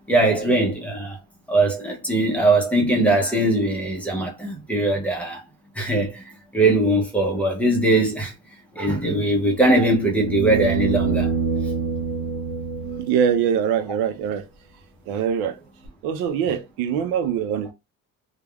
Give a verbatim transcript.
Yeah, it rained. Uh, I was uh, think, I was thinking that since we it's Harmattan period, that rain won't fall. But these days, it, we, we can't even predict the weather any longer. Yeah, yeah, you're right, you're right, you're right. You're very right. Also, yeah, you remember we were on